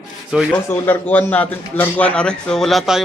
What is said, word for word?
So yung so larguan natin, larguan are. So wala tayo